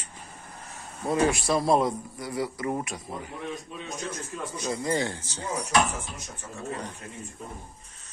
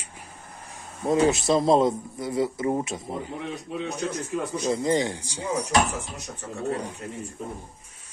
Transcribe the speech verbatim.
Mora još samo malo ručat. Mora još četiri kila slušati. Ne. Mora čovjeca slušati sad kad krenu treninzi.